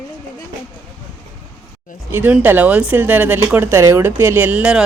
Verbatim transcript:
ಇದುಂಟಲ್ಲ wholesale ದರದಲ್ಲಿ ಕೊಡ್ತಾರೆ. ಉಡುಪಿಯಲ್ಲಿ ಎಲ್ಲರೂ